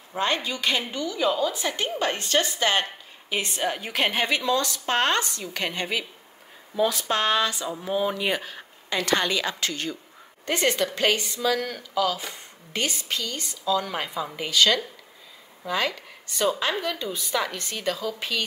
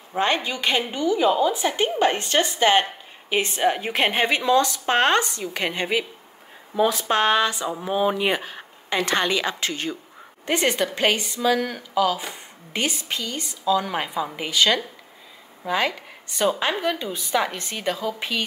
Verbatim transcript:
right? You can do your own setting, but it's just that is uh, you can have it more sparse, you can have it more sparse or more near, entirely up to you. This is the placement of this piece on my foundation, right? So I'm going to start, you see the whole piece